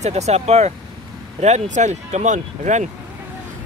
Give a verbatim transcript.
At the supper. Run, Sal. Come on, run.